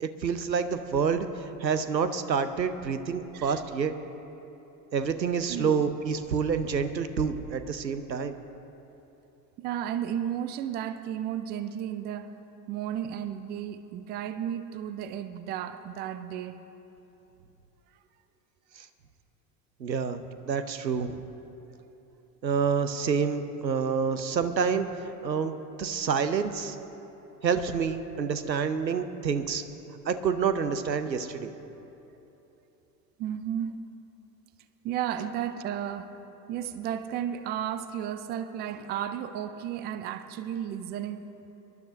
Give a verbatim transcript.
It feels like the world has not started breathing fast yet. Everything is slow, peaceful, and gentle too at the same time. Yeah, and the emotion that came out gently in the morning and gui- guide me through the ed- da- that day. Yeah, that's true. Uh, same. Uh, sometime um, the silence helps me understanding things I could not understand yesterday. Mm-hmm. Yeah, that uh, yes, that can be ask yourself like, are you okay and actually listening?